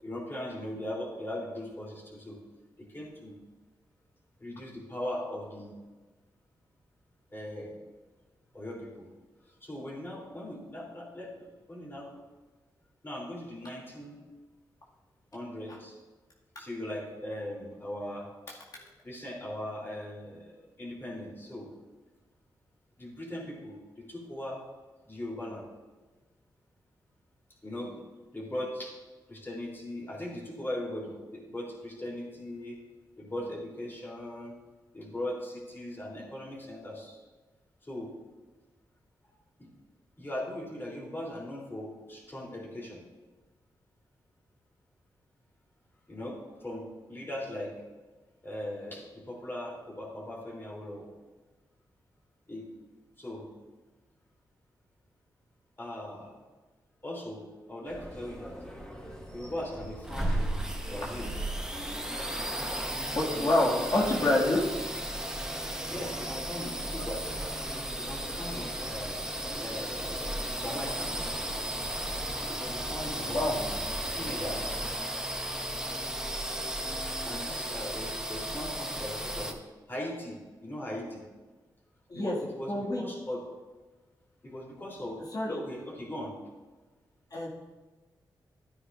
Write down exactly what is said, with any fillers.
Europeans, you know, they have they have those forces too. So they came to reduce the power of the uh, Oyo people. So when now when we that, that, let, when we now now I'm going to the nineteen hundreds to like um, our recent our uh, independence. So the Britain people they took over the Yoruba land. You know, they brought Christianity. I think they took over everybody. They brought Christianity, they brought education, they brought cities and economic centers. So you agree with me that Yorubas are known for strong education. You know, from leaders like uh, the popular Obafemi Awolowo. So, uh, also, I would like to tell you that Yorubas can be found in Brazil. Oh, wow, out to Brazil? Yes, I'm from Cuba. I'm from Wow. Senegal. And Haiti, you know Haiti? Yes, it was well, because wait. of it was because of sorry. Okay, okay, go on. Um,